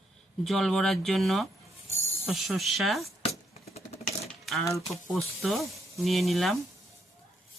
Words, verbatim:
জল বড়ার জন্য সর্ষা আর অল্প পোস্ত নিয়ে নিলাম।